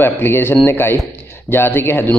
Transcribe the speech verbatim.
application নে কাই যাতে কি হেদুন